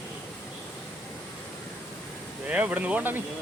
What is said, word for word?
ഇവിടെ നിന്ന് പോകണ്ട നീ.